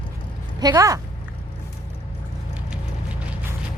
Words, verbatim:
배가